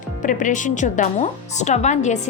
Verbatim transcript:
Preparation చూద్దాము. Stove on చేసి